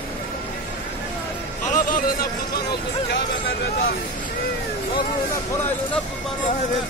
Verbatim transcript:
Kalabalığına kurban oldum Kabe Merve'de. Zorluğuna, kolaylığına kurban oldum.